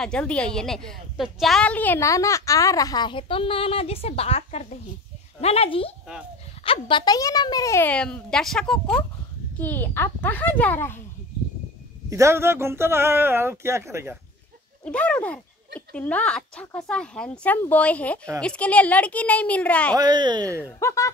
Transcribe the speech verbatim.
जल्दी आइए ने। तो चलिए नाना आ रहा है तो नाना जी से बात करते हैं। नाना जी अब बताइए ना मेरे दर्शकों को कि आप कहाँ जा रहे हैं? इधर उधर घूमता रहा है और क्या करेगा, इधर उधर। इतना अच्छा खासा हैंडसम बॉय है, इसके लिए लड़की नहीं मिल रहा है।